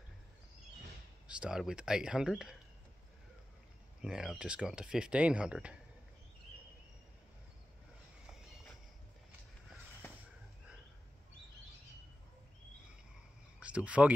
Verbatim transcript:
Started with eight hundred. Now I've just gone to fifteen hundred. Still foggy.